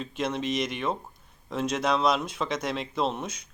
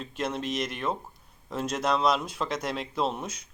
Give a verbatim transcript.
Dükkanı bir yeri yok. Önceden varmış fakat emekli olmuş.